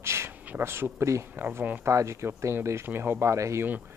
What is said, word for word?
para suprir a vontade que eu tenho desde que me roubaram R um